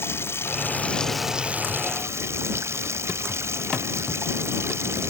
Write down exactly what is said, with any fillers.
(no speech)